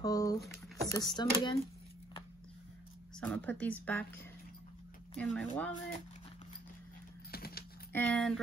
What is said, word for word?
whole system again. So I'm gonna put these back in my wallet. And